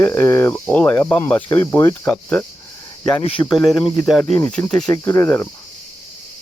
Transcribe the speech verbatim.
e, olaya bambaşka bir boyut kattı. Yani şüphelerimi giderdiğin için teşekkür ederim.